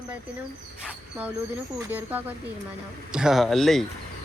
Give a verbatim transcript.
അല്ലേ